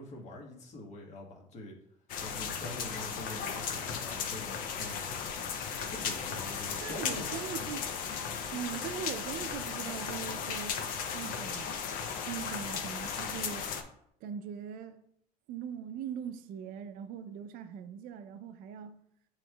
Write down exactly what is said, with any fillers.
就是玩一次，我也要把最就是专业的东西拿出来。嗯，但是我真的不知道，就是感觉弄运动鞋，然后留下痕迹了，然后还要